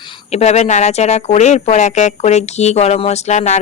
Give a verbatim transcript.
এভাবে নাড়াচাড়া করে এরপর এক এক করে ঘি, গরম মশলা,